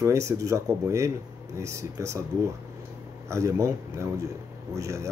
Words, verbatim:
influência do Jacob Böhme, esse pensador alemão, né, onde hoje é